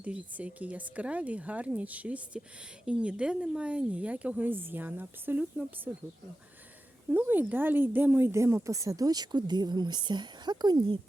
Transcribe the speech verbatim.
Дивіться, які яскраві, гарні, чисті. І ніде немає ніякого із'яну. Абсолютно, абсолютно. Ну і далі йдемо, йдемо по садочку, дивимося. Аконіти.